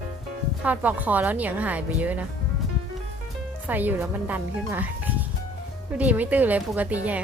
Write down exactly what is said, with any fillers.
ถอดปลอกคอแล้วเหนียงหายไปเยอะนะใส่อยู่แล้วมันดันขึ้นมาดูดีไม่ตื่นเลยปกติแย่